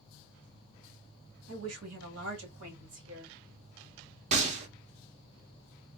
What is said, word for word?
I wish we had a large acquaintance here.